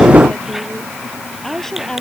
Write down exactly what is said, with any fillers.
I shall